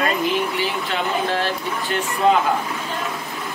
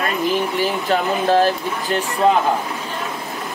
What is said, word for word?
ह्रीं क्लीं चामुण्डाय विद्महे स्वाहा।